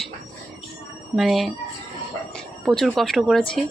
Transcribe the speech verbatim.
মানে প্রচুর কষ্ট করেছি